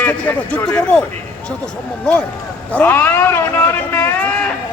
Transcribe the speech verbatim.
যুদ্ধ করবো সেটা তো সম্ভব নয়, কারণ